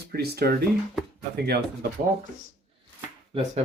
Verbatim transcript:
It's pretty sturdy. Nothing else in the box. Let's have